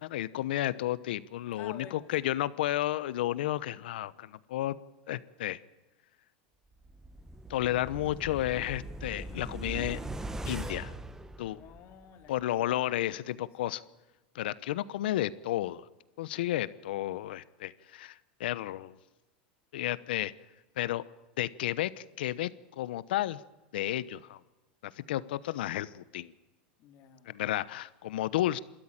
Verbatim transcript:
Claro, hay comida de todo tipo. Lo A ver. único que yo no puedo, lo único que, ah, que no puedo este, tolerar mucho es este, la comida india. Tú, Oh, la por los India. olores y ese tipo de cosas. Pero aquí uno come de todo. Aquí consigue de todo. Este, perro, fíjate. Pero de Quebec, Quebec como tal, de ellos, ¿no? Así que autóctona es el putín. Ya. En verdad, como dulce.